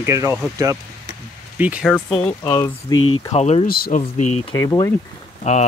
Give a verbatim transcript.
Get it all hooked up. Be careful of the colors of the cabling. Uh,